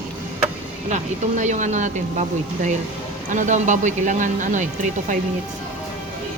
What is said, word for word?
Wala, itom na yung ano natin, baboy. Dahil, ano daw ang baboy, kailangan ano eh, three to five minutes.